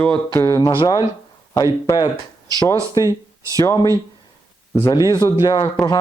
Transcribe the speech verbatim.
От, на жаль, айпед шість, сім, залізо для програми.